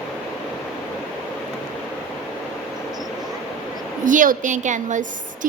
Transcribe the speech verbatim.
ये होते हैं कैनवस।